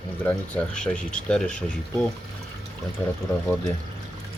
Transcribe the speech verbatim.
w granicach sześć i cztery, sześć i pół. Temperatura wody